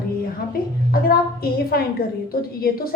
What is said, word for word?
यहाँ पे अगर आप ए फाइंड कर रही है तो ये तो